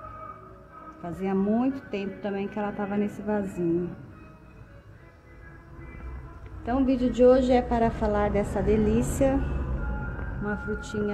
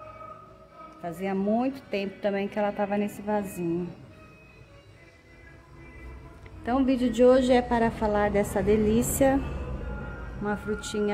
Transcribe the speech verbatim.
Fazia muito tempo também que ela tava nesse vasinho. Então o vídeo de hoje é para falar dessa delícia, uma frutinha